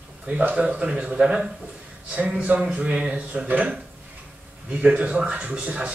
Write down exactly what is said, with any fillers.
그러니까 어떤, 어떤 의미에서 보자면 생성 중에 존재는 미결정성을 가지고 있어요, 사실.